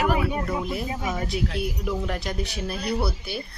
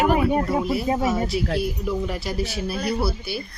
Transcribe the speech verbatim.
उडवले जे की डोंगराच्या दिशेनेही होते